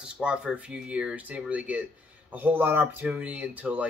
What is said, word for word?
the squad for a few years, didn't really get a whole lot of opportunity until like